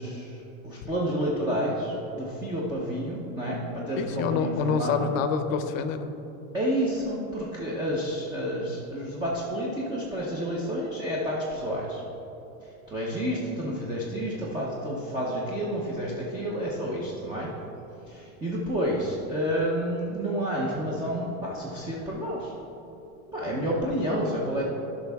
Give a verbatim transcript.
os planos eleitorais de fio a pavinho, não é? Sim, sim, ou, não, ou não sabes nada do que eles defendem. É isso, porque as, as, os debates políticos para estas eleições é ataques pessoais. Tu és isto, tu não fizeste isto, tu fazes, tu fazes aquilo, não fizeste aquilo, é só isto, não é? E depois, hum, não há informação pá, suficiente para nós. Pá, é a minha opinião, sabe qual é?